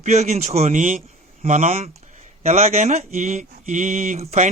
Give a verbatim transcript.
ఉపయోగించుకొని మనం ఎలాగైనా ఈ ఈ ఫైండ్